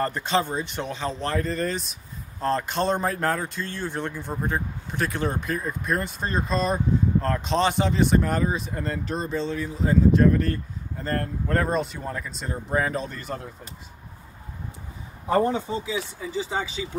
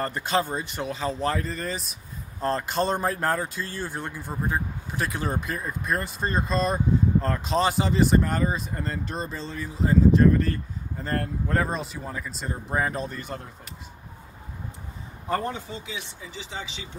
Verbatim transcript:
uh, the coverage, so how wide it is. Uh, color might matter to you if you're looking for a partic particular appear appearance for your car. Uh, cost obviously matters, and then durability and longevity, and then whatever else you want to consider, brand, all these other things. I want to focus and just actually